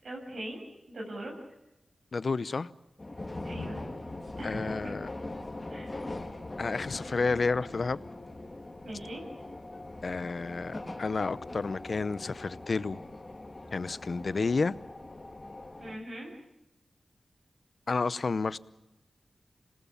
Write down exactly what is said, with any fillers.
اوكي، ده دورك. ده دوري صح؟ ايوه. آه انا اخر سفرية ليا رحت دهب. ماشي. آه انا اكتر مكان سافرت له كان اسكندرية. مهم. انا اصلا من مرسى